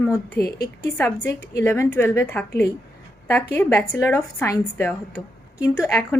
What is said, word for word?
মধ্যে একটি subject eleven টুয়েলভে থাকলেই তাকে ব্যাচেলর অফ সায়েন্স দেওয়া হতো, কিন্তু এখন